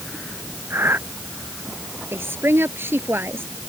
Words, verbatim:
They spring up sheafwise.